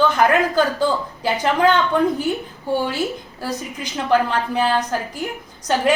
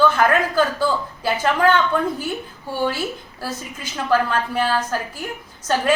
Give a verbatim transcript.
तो हरण करतो, त्याच्यामुळे आपण ही होळी श्रीकृष्ण परमात्म्यासारखी सगळे